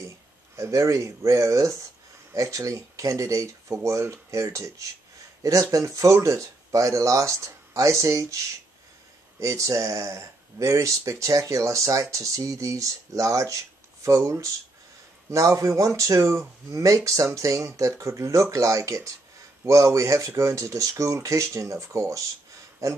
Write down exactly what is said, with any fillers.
a very rare earth, actually candidate for World Heritage. It has been folded by the last ice age. It's a very spectacular sight to see these large folds. Now if we want to make something that could look like it, well, we have to go into the school kitchen, of course. And